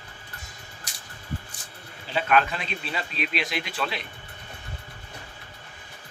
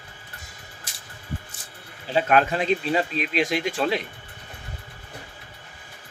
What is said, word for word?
একটা কারখানা কি বিনা পিএপিএসআইতে চলে?